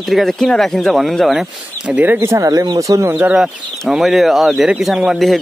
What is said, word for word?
पत्रिका चाहिँ किन राखिन्छ भन्नुहुन्छ भने धेरै किसानहरूले सोध्नुहुन्छ र मैले धेरै किसानको मा देखेको